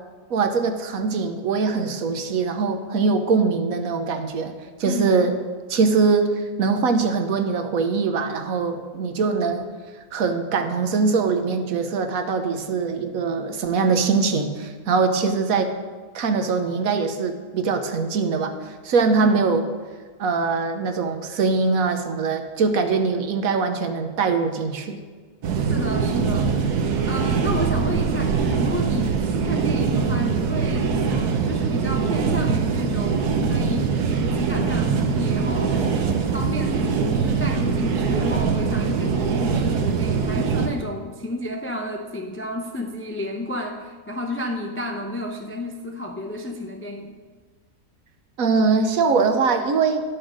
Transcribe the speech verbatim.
哇，这个场景我也很熟悉，然后很有共鸣的那种感觉，就是其实能唤起很多你的回忆吧，然后你就能很感同身受里面角色他到底是一个什么样的心情，然后其实在看的时候你应该也是比较沉浸的吧，虽然他没有呃那种声音啊什么的，就感觉你应该完全能带入进去。是的，是的。呃，那我想问一下，如果你看电影的话，你会就是比较偏向于这种可以情感上细腻，然后方便就是带入进去，然后回想一些电影，还是说那种情节非常的紧张、刺激、连贯，然后就让你大脑没有时间去思考别的事情的电影？嗯、呃，像我的话，因为